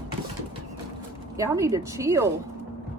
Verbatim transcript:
Y'all need to chill.